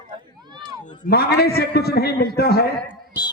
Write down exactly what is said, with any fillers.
मांगने से कुछ नहीं मिलता है।